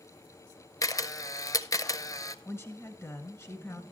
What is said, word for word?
When she had done, she found